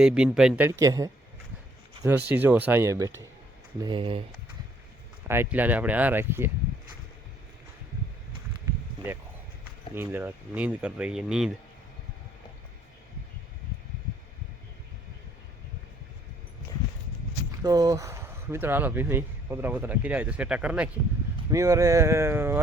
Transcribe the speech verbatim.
એ બિનભાઈ તડકે છે જર્સી જો સાંયે બેઠી ને આટલાને આપણે આ રાખીએ દેખો નીંદ નીંદ कर रही है नींद तो मित्र हालो भी पतरा पतरा किया तो सेटा कर नाखी मी वारे